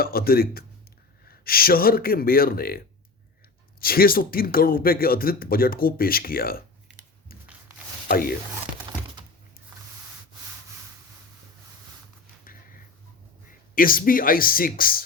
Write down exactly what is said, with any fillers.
अतिरिक्त शहर के मेयर ने छह सौ तीन करोड़ रुपए के अतिरिक्त बजट को पेश किया। आइए एस बी आई सिक्स